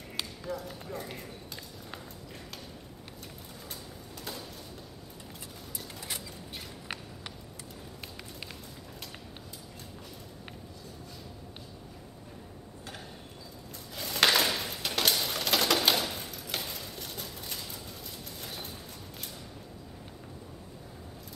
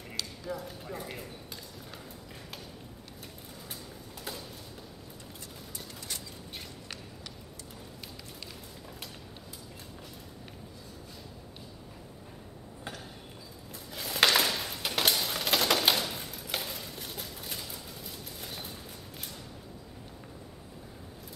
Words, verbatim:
Yeah, go.